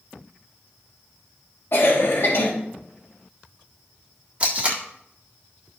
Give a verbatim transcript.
(no speech)